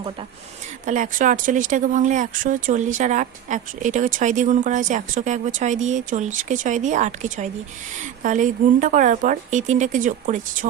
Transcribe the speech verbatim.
অঙ্কটা। তাহলে একশো আটচল্লিশটাকে ভাঙলে একশো, চল্লিশ আর আট, একশো এটাকে ছয় দিয়ে গুণ করা হয়েছে, একশোকে একবার ছয় দিয়ে, চল্লিশকে ছয় দিয়ে, আটকে ছয় দিয়ে। তাহলে এই গুণটা করার পর এই তিনটাকে যোগ করেছি, ছ